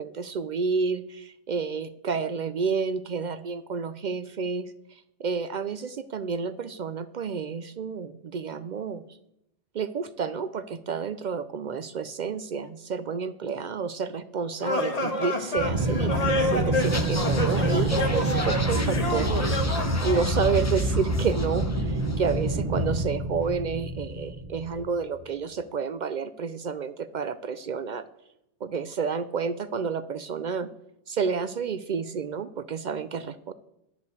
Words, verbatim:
repente subir, eh, caerle bien, quedar bien con los jefes. Eh, a veces si también la persona pues, mm, digamos, le gusta, ¿no? Porque está dentro de- como de su esencia, ser buen empleado, ser responsable, cumplir, se hace difícil decir que no. Y ahí pues el factor no saber decir que no, que a veces cuando se es jóvenes eh, es algo de lo que ellos se pueden valer precisamente para presionar, porque se dan cuenta cuando la persona se le hace difícil, ¿no? Porque saben que responde.